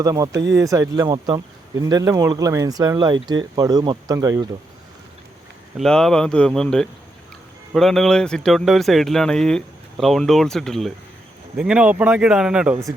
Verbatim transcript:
മൊത്തം ഈ സൈറ്റിലെ മൊത്തം ഇൻ്റലിൻ്റെ മുകൾക്കുള്ള മെയിൻസ് ലൈനിലുള്ള ഹൈറ്റ് പടുവ് മൊത്തം കഴിയും കേട്ടോ. എല്ലാ ഭാഗം തീർന്നിട്ടുണ്ട്. ഇവിടെ നിങ്ങൾ സിറ്റ് ഔട്ടിൻ്റെ ഒരു സൈഡിലാണ് ഈ റൗണ്ട് ഹോൾസ് ഇട്ടിട്ടുള്ളത്. ഇതിങ്ങനെ ഓപ്പൺ ആക്കി ഇടാനാണ് കേട്ടോ.